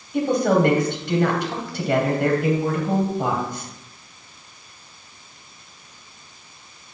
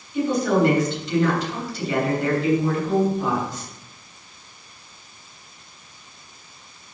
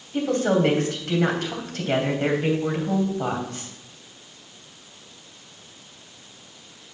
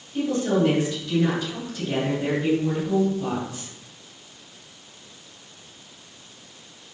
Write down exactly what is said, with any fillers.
People so mixed do not talk together their inward home thoughts.